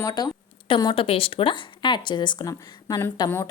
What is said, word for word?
Tomato tomato paste కూడా add చేసేసుకున్నాం. మనం టమోటో